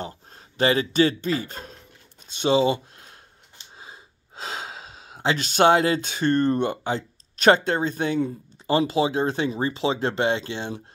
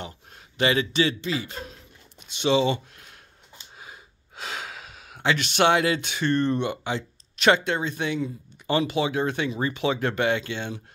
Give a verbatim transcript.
that it did beep. So I decided to, I checked everything, unplugged everything, replugged it back in.